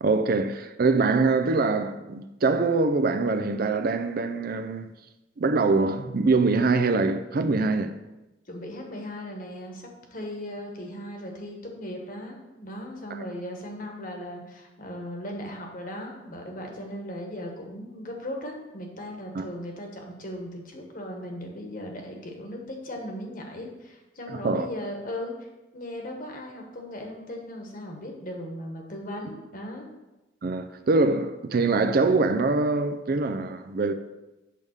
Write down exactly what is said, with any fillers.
OK. Ờ, bạn, ờ, tức là cháu của của bạn là hiện tại là đang đang, ờm, bắt đầu vô mười hai hay là hết mười hai nhỉ? Chuẩn bị hết mười hai rồi nè, sắp thi, ơ, kỳ hai rồi thi tốt nghiệp đó. Đó, xong rồi, à, sang năm là là, ờ, lên đại học rồi đó. Bởi vậy cho nên là giờ cũng gấp rút á, người ta là À, thường người ta chọn trường từ trước rồi, mình thì bây giờ để, kiểu, nước tới chân rồi mới nhảy. Xong rồi bây ờ, giờ ừ, nhà đâu có ai học công nghệ thông tin đâu, sao mà biết đường mà mà tư vấn, đó. ờ, tức là thì lại cháu của bạn nó tức là về